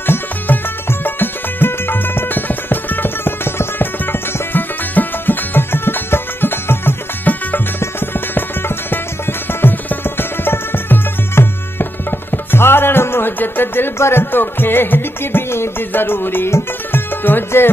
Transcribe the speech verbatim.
हारण मुझे त दिल बर तोखे हिॾकी बि ईंदी ज़रूरी तुंहिंजे